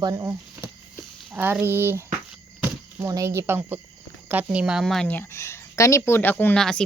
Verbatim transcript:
pan oh. Ari mo na gipang kat ni mama niya. Kani pod akong naa si